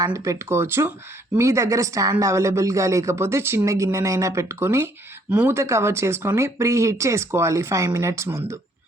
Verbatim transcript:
Stand పెట్టుకోవచ్చు. మీ దగ్గర stand అవైలబుల్గా లేకపోతే చిన్న గిన్నెనైనా పెట్టుకొని మూత కవర్ చేసుకొని ప్రీ హీట్ చేసుకోవాలి ఫైవ్ మినిట్స్ ముందు.